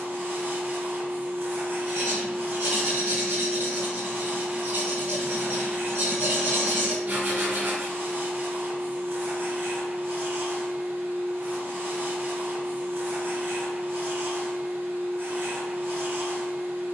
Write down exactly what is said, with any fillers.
(no speech)